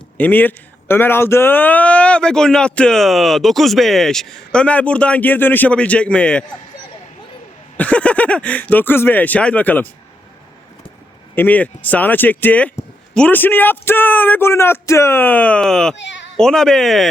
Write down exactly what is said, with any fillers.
Emir. Ömer aldı ve golünü attı. dokuz beş. Ömer buradan geri dönüş yapabilecek mi? dokuz beş. Haydi bakalım. Emir sağına çekti. Vuruşunu yaptı ve golünü attı. ona beş.